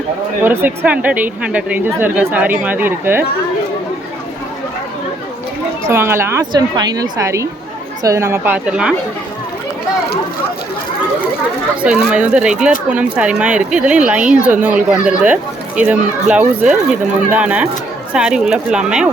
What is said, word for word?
ஒரு six hundred eight hundred ரேஞ்சஸில் இருக்க சாரீ மாதிரி இருக்குது. ஸோ வாங்க last and final sari. So அது நம்ம பார்த்துடலாம். ஸோ இந்த மாதிரி வந்து ரெகுலர் பூனம் சாரீ மாதிரி இருக்குது. இதுலேயும் லைன்ஸ் வந்து உங்களுக்கு வந்துடுது. இது ப்ளவுஸு, இது முந்தான சாரீ உள்ள ஃபுல்லாமே